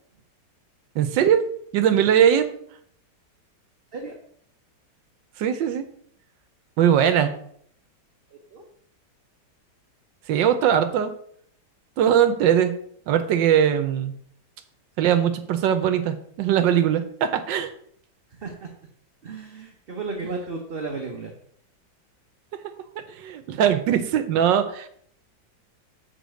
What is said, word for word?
¿En serio? Yo también lo voy a ir. ¿En serio? Sí, sí, sí. Muy buena. Sí, me gustó harto. Todo entrete. Aparte que mm, salían muchas personas bonitas en la película. ¿Qué fue lo que más te gustó de la película? Las actrices, no.